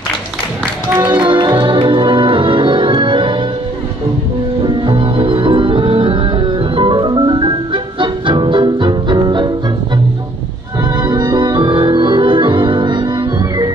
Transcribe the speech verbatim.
(no speech)